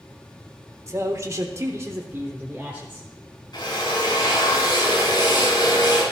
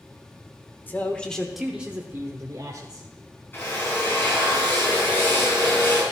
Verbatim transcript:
So she shook two dishes of peas into the ashes.